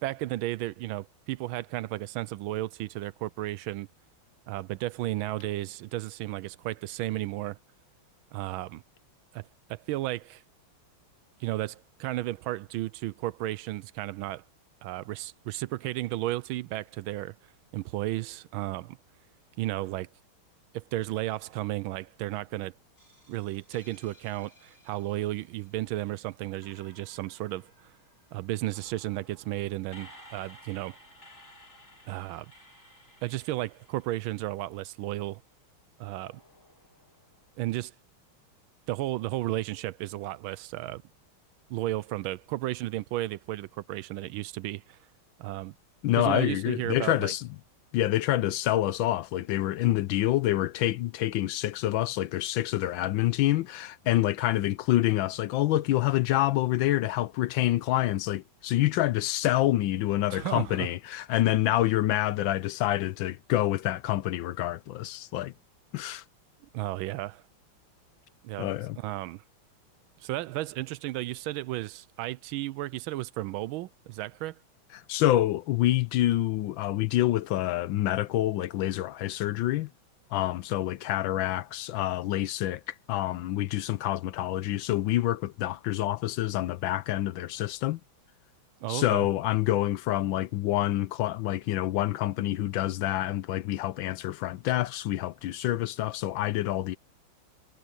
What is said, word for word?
back in the day, that you know, people had kind of like a sense of loyalty to their corporation, uh, but definitely nowadays it doesn't seem like it's quite the same anymore. Um, I I feel like, you know, that's kind of in part due to corporations kind of not uh, res- reciprocating the loyalty back to their employees. Um, you know, like if there's layoffs coming, like they're not going to really take into account how loyal you, you've been to them or something. There's usually just some sort of uh, business decision that gets made, and then uh, you know, uh, I just feel like corporations are a lot less loyal, uh, and just the whole the whole relationship is a lot less uh, loyal from the corporation to the employee, the employee to the corporation than it used to be. Um, no, I agree. They about, tried like, to, yeah, they tried to sell us off. Like they were in the deal. They were take, taking six of us, like there's six of their admin team, and like kind of including us. Like, oh look, you'll have a job over there to help retain clients. Like, so you tried to sell me to another company, and then now you're mad that I decided to go with that company regardless. Like, oh yeah, yeah. Oh, yeah. Um, so that that's interesting though. You said it was I T work. You said it was for mobile. Is that correct? So we do uh, we deal with uh, medical, like laser eye surgery. Um, so like cataracts, uh, LASIK. Um, we do some cosmetology. So we work with doctors' offices on the back end of their system. Oh, okay. So I'm going from like one cl- like you know one company who does that, and like we help answer front desks. We help do service stuff. So I did all the